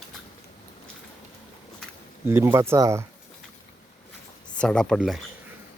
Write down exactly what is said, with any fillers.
लिंबाचा सडा पडला आहे.